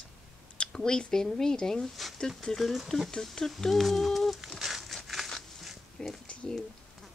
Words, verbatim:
we've been reading. Do, do, do, do, do, do, do. Over to you.